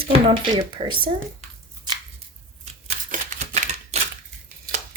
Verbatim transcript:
What's going on for your person?